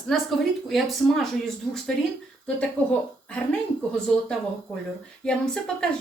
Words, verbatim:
на сковорідку і обсмажую з двох сторін до такого гарненького золотавого кольору. Я вам все покажу.